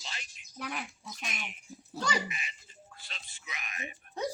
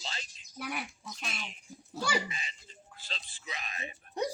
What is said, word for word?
like, and subscribe.